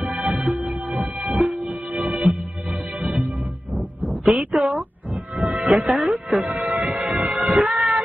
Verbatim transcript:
Tito, ¿ya están listos?